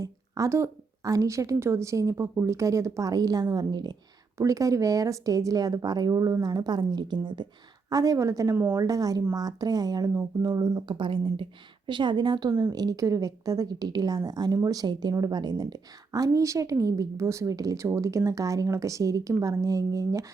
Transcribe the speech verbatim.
അത് അനീഷേട്ടൻ ചോദിച്ചു കഴിഞ്ഞപ്പോൾ പുള്ളിക്കാരി അത് പറയില്ല എന്ന് പറഞ്ഞില്ലേ, പുള്ളിക്കാരി വേറെ സ്റ്റേജിലേ അത് പറയുള്ളൂ എന്നാണ് പറഞ്ഞിരിക്കുന്നത്. അതേപോലെ തന്നെ മോളുടെ കാര്യം മാത്രമേ അയാൾ നോക്കുന്നുള്ളൂ എന്നൊക്കെ പറയുന്നുണ്ട്. പക്ഷേ അതിനകത്തൊന്നും എനിക്കൊരു വ്യക്തത കിട്ടിയിട്ടില്ല എന്ന് അനുമോൾ ശൈത്യനോട് പറയുന്നുണ്ട്. അനീഷേട്ടൻ ഈ ബിഗ് ബോസ് വീട്ടിൽ ചോദിക്കുന്ന കാര്യങ്ങളൊക്കെ ശരിക്കും പറഞ്ഞു കഴിഞ്ഞ് കഴിഞ്ഞാൽ